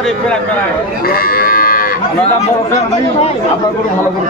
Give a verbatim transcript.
আপনার